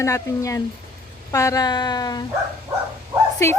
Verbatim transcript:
natin yan para safe